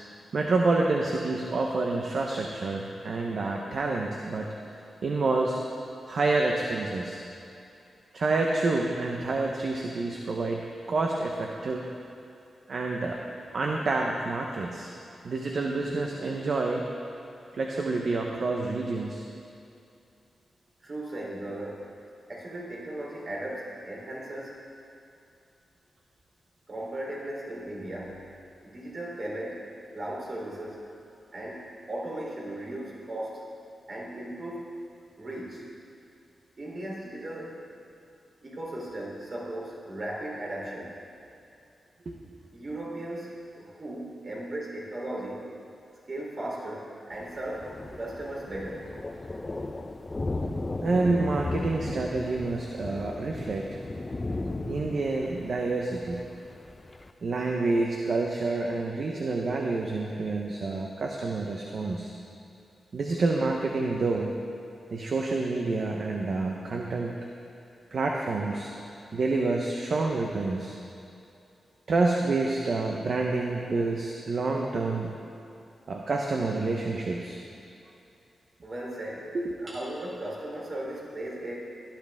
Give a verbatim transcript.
Metropolitan cities offer infrastructure and uh, talent but involves higher expenses. Tier two and Tier three cities provide cost effective and uh, untapped markets. Digital business enjoy flexibility across regions. True saying, brother. Actually, technology adapts, enhances competitiveness in India. Digital payment, cloud services, and automation reduce costs and improve reach. India's digital ecosystem supports rapid adoption. Europeans who embrace technology scale faster and serve customers better. And marketing strategy must uh, reflect Indian diversity. Language, culture, and regional values influence uh, customer response. Digital marketing, though, the social media and uh, content platforms deliver strong returns. Trust based uh, branding builds long term uh, customer relationships. Well said. However, customer service plays a